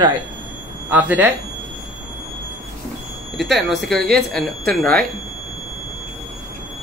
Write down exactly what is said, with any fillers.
right. After that, detect an obstacle against and turn right.